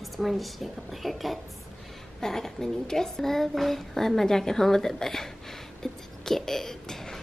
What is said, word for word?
This morning just did a couple of haircuts, but I got my new dress. I love it. I have my jacket home with it, but it's so cute.